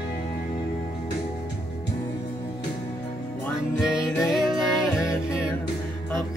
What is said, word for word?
One day they let him up